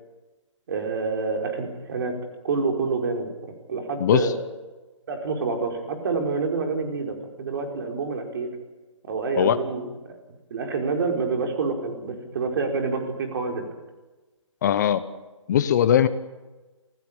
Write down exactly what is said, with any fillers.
آه، التسعينات كله كله جامد لحد بص ألفين وسبعتاشر، حتى لما نزل اغاني جديده. بس دلوقتي الالبوم الاخير او اي هو البوم في الاخر نزل ما بيبقاش كله حلو، بس بتبقى فيها اغاني برضه فيه قويه جدا. اها بص هو دايما